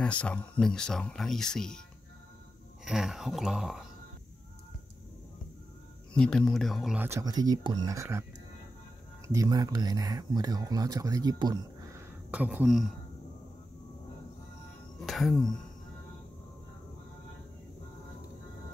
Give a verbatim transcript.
ห้าสองหนึ่งสองล้างอีสี่อ่าหกล้อนี่เป็นโมเดลหกล้อจากประเทศญี่ปุ่นนะครับดีมากเลยนะฮะโมเดลหกล้อจากประเทศญี่ปุ่นขอบคุณท่าน